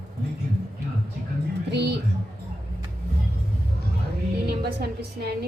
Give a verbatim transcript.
Three three numbers కనిపిస్తున్నాయండి.